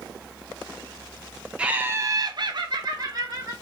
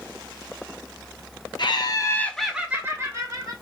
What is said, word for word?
(no speech)